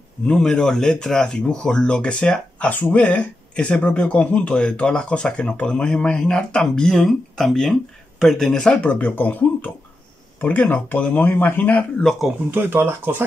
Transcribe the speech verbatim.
números, letras, dibujos, lo que sea, a su vez, ese propio conjunto de todas las cosas que nos podemos imaginar también, también pertenece al propio conjunto. Porque nos podemos imaginar los conjuntos de todas las cosas